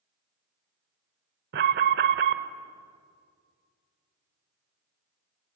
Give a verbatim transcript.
(no speech)